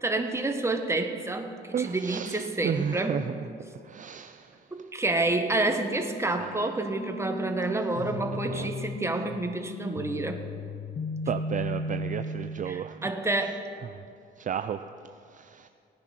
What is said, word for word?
Tarantino e Sua Altezza, che ci delizia sempre. Ok, allora senti, io scappo, così mi preparo per andare al lavoro, ma poi ci sentiamo perché mi è piaciuto morire. Va bene, va bene, grazie del gioco. A te. Ciao.